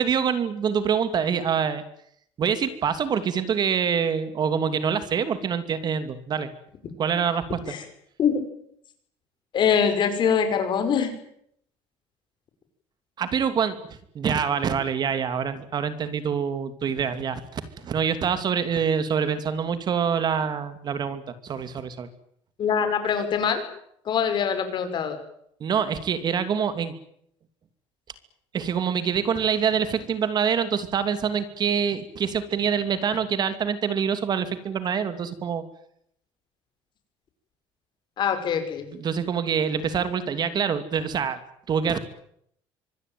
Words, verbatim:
dio con, con tu pregunta. Uh, voy a decir paso porque siento que... O como que no la sé porque no entiendo. Dale, ¿cuál era la respuesta? El dióxido de carbono. Ah, pero cuando... Ya, vale, vale, ya, ya. Ahora, ahora entendí tu, tu idea, ya. No, yo estaba sobre, eh, sobrepensando mucho la, la pregunta. Sorry, sorry, sorry. ¿La, la pregunté mal? ¿Cómo debía haberlo preguntado? No, es que era como... En... Es que como me quedé con la idea del efecto invernadero, entonces estaba pensando en qué, qué se obtenía del metano, que era altamente peligroso para el efecto invernadero. Entonces como... Ah, ok, ok. Entonces como que le empecé a dar vuelta. Ya, claro, o sea, tuvo que haber...